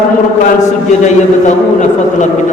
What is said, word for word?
Al-Quran sujada yabtaghuna fadlan min